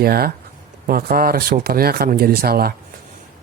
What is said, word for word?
ya, maka resultannya akan menjadi salah.